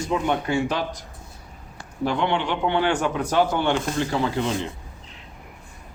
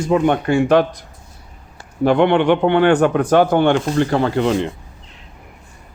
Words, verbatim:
Избор на кандидат на ВМРО д П М Н за председател на Република Македонија.